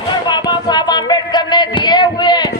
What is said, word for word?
बाबा साहब आंबेडकर ने दिए हुए